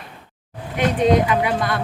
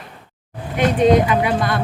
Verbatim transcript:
এই যে আমরা মা